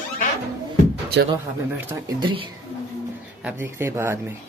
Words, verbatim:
चलो अब मैं बैठता हूँ इधर ही, अब देखते हैं बाद में।